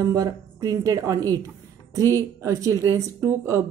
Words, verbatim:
number printed on it. Three uh, children took a